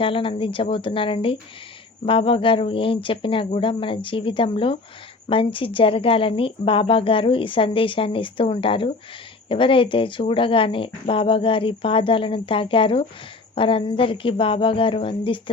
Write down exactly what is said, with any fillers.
విషయాలను అందించబోతున్నారండి. బాబా గారు ఏం చెప్పినా కూడా మన జీవితంలో మంచి జరగాలని బాబా గారు ఈ సందేశాన్ని ఇస్తూ ఉంటారు. ఎవరైతే చూడగానే బాబా గారి పాదాలను తాకారో వారందరికీ బాబా గారు అందిస్తున్న